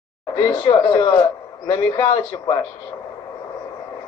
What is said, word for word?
Ты еще все на Михалыча пашешь?